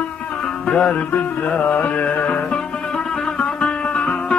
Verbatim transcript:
Gar bizare